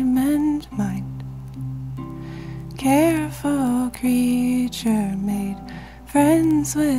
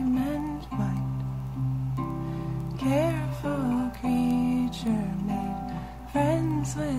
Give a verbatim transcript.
and mind. Careful creature made friends with